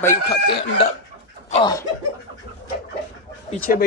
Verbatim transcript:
भाई उठाते हैं अंडा। पीछे